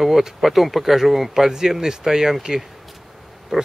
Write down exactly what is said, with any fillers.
Вот, потом покажу вам подземные стоянки.